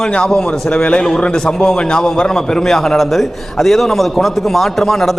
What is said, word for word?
ஞாபகம் வரும். சில வேளையில் ஒரு ரெண்டு சம்பவங்கள் ஞாபகம் வர நம்ம பெருமையாக நடந்தது, அது ஏதோ நமது குணத்துக்கு மாற்றமாக நடந்தது.